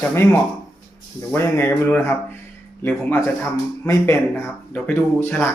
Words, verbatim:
จะไม่เหมาะหรือว่ายังไงก็ไม่รู้นะครับหรือผมอาจจะทำไม่เป็นนะครับเดี๋ยวไปดูฉลาก